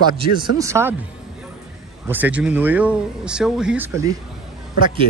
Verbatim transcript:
quatro dias, você não sabe. Você diminui o, o seu risco ali. Para quê?